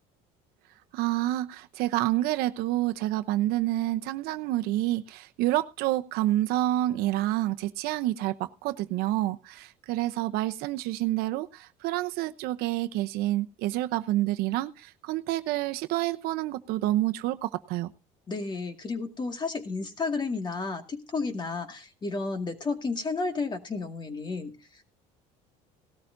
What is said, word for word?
아, 제가 안 그래도 제가 만드는 창작물이 유럽 쪽 감성이랑 제 취향이 잘 맞거든요. 그래서 말씀 주신 대로 프랑스 쪽에 계신 예술가분들이랑 컨택을 시도해 보는 것도 너무 좋을 것 같아요. 네. 그리고 또 사실 인스타그램이나 틱톡이나 이런 네트워킹 채널들 같은 경우에는